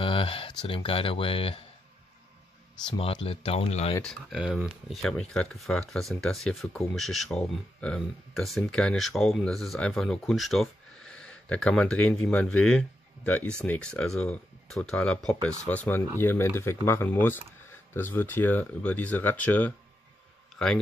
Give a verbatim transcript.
Äh, zu dem Guidaway Smartlet Downlight. Ähm, ich habe mich gerade gefragt, was sind das hier für komische Schrauben? Ähm, das sind keine Schrauben, das ist einfach nur Kunststoff. Da kann man drehen, wie man will. Da ist nichts. Also totaler Poppes. Was man hier im Endeffekt machen muss, das wird hier über diese Ratsche